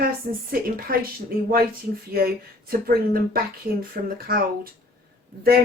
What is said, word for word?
person sitting patiently waiting for you to bring them back in from the cold. They're